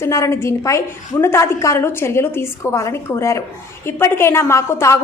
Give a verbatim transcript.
తున్నారని దీనిపై ఉన్నతాధికారులు చర్యలు తీసుకోవాలని కోరారు. ఇప్పటికైనా మాకు తాగు